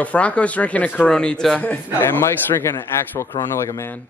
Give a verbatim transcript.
Franco's drinking a Coronita, and Mike's drinking an actual Corona like a man.